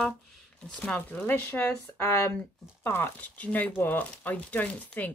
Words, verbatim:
It smelled delicious, um, but do you know what? I don't think